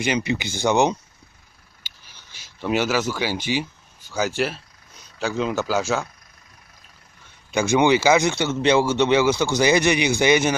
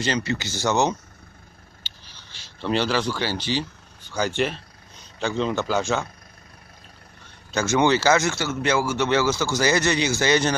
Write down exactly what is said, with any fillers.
Wziąłem piłki ze sobą. To mnie od razu kręci. Słuchajcie, tak wygląda plaża. Także mówię, każdy, kto do Białegostoku zajedzie, niech zajedzie na